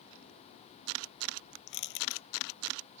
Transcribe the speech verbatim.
(no speech)